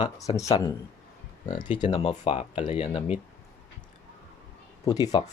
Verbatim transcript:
สั้นๆที่จะนำมาฝากกัลยาณมิตรผู้ที่ฝัก